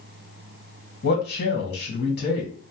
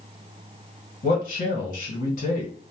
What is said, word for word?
What channel should we take?